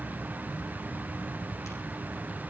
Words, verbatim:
(no speech)